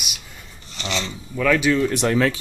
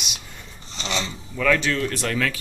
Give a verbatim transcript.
Um, what I do is I make